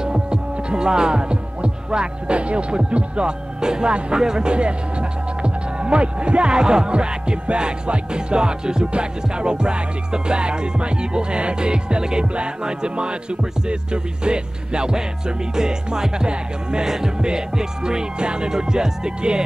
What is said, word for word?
to collide on tracks with that ill producer, slash lyricist, Mike Dagger. I'm cracking backs like these doctors who practice chiropractics. The fact is my evil antics delegate flat lines in minds who persist to resist. Now answer me this, Mike Dagger, man or myth, extreme talent or just a gift?